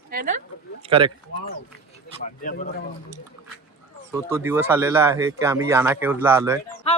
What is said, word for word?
है ना? Correct. So तो दिवस आलेला आहे की आम्ही याना केव्हला आलोय.